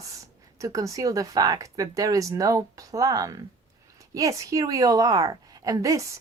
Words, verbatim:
to conceal the fact that there is no plan. Yes, here we all are, and this